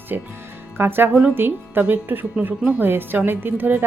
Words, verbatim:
এসছে, কাঁচা হলুদই তবে একটু শুকনো শুকনো হয়ে এসছে। অনেক দিন ধরে